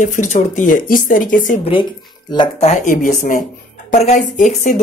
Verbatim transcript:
फिर छोड़ती है। इस तरीके से ब्रेक लगता है एबीएस में। पर गाइस एक से दो